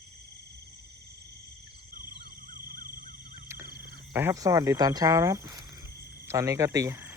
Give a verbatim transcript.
ไปครับสวัสดีตอนเช้านะครับตอนนี้ก็ตี